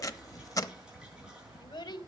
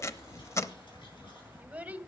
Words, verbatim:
Very